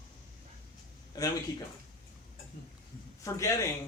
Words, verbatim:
And then we keep going. Forgetting